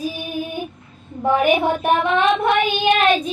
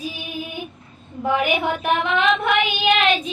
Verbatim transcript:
जी बड़े होतवा भैया जी।